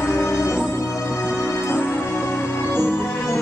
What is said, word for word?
(no speech)